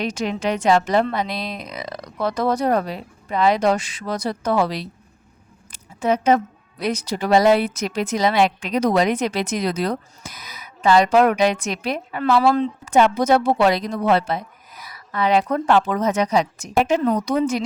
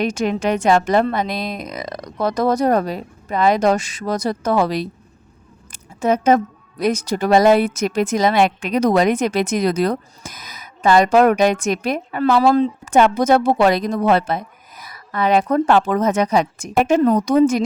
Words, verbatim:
এই ট্রেনটায় চাপলাম, মানে কত বছর হবে, প্রায় দশ বছর তো হবেই। তো একটা বেশ ছোটোবেলায় চেপেছিলাম, এক থেকে দুবারই চেপেছি যদিও। তারপর ওটায় চেপে আর মামাম চাপবো চাপবো করে কিন্তু ভয় পায়। আর এখন পাঁপড় ভাজা খাচ্ছি। একটা নতুন জিনিস